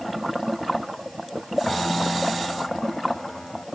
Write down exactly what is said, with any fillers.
(no speech)